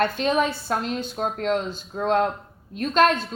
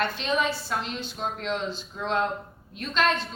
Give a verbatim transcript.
I feel like some of you Scorpios grew up, you guys